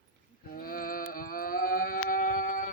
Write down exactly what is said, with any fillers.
Uh...